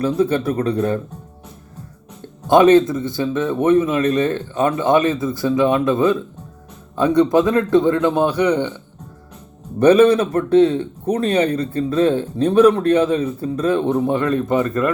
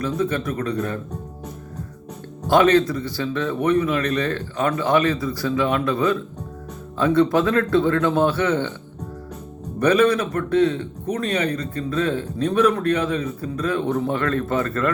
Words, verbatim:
வந்து கற்றுக் கொடுக்கிறார். ஆலயத்திற்கு சென்ற ஓய்வு நாளிலே ஆண்டு ஆலயத்திற்கு சென்ற ஆண்டவர் அங்கு பதினெட்டு வருடமாக பலவீனப்பட்டு கூனியாய் இருக்கின்ற, நிமிர முடியாத இருக்கின்ற ஒரு மகளை பார்க்கிறார்.